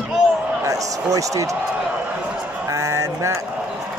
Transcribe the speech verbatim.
That's hoisted, and that